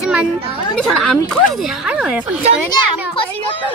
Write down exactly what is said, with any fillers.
하지만 근데 저는 암컷이 제일 하려해요. 저는 암컷이